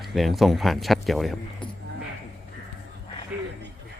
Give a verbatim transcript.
แดงส่งผ่านชัดเจ๋วเลยครับ